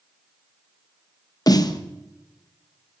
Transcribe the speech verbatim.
(no speech)